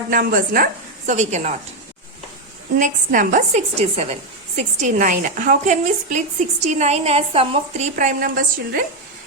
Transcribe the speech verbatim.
numbers na, so we cannot. Next number sixty-seven. sixty-nine. How can we split sixty-nine as sum of three prime numbers, children?